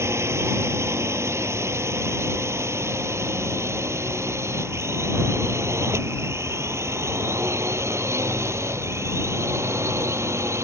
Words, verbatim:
(no speech)